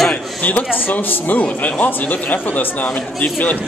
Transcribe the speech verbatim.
Right. You look yeah. so smooth. And also, you look effortless now. I mean, do you feel like